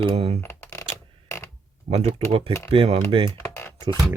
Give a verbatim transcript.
음, 만족도가 백 배, 만 배 좋습니다.